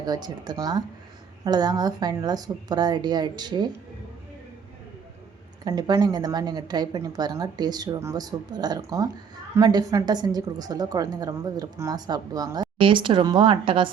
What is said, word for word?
வச்சு எடுத்துக்கலாம். அவ்வளோதாங்க, ஃபைனலாக சூப்பராக ரெடி ஆகிடுச்சு. கண்டிப்பாக நீங்கள் இந்த மாதிரி நீங்கள் ட்ரை பண்ணி பாருங்கள். டேஸ்ட்டு ரொம்ப சூப்பராக இருக்கும். நம்ம டிஃப்ரெண்ட்டாக செஞ்சு கொடுக்க சொல்ல குழந்தைங்க ரொம்ப விருப்பமாக சாப்பிடுவாங்க. டேஸ்ட்டு ரொம்ப அட்டகாசம்.